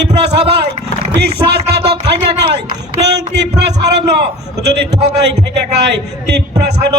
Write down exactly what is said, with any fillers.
ত্রিপুরা সবাই বিশ্বাসঘাতক খাইয়া খায় ত্রিপুরা সারান্ন যদি ঠকাই খাইয়া খায় ত্রিপুরা